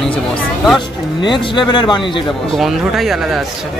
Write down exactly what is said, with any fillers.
নিচে বস just next লেভেলের বানিয়েছে এটা বস, গন্ধটাই আলাদা আসছে।